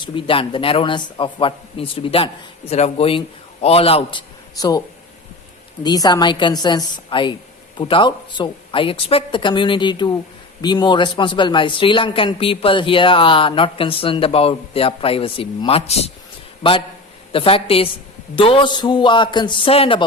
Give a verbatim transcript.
to be done, the narrowness of what needs to be done, instead of going all out. So these are my concerns I put out. So I expect the community to be more responsible. My Sri Lankan people here are not concerned about their privacy much. But the fact is, those who are concerned about